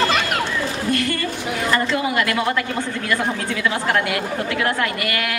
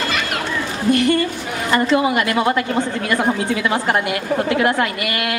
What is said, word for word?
ね、あの今日もがね、瞬きもせず皆さんも見つめてますからね、撮ってくださいね。